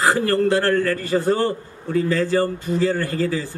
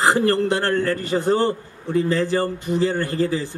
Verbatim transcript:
큰 용단을 내리셔서 우리 매점 두 개를 하게 되었습니다.